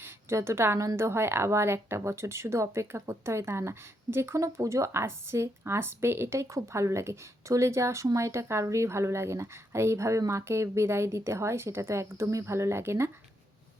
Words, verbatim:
যতটা আনন্দ হয় আবার একটা বছর শুধু অপেক্ষা করতে হয় তা না, যে কোনো পুজো আসছে আসবে এটাই খুব ভালো লাগে। চলে যাওয়ার সময়টা কারোরই ভালো লাগে না, আর এইভাবে মাকে বিদায় দিতে হয় সেটা তো একদমই ভালো লাগে না।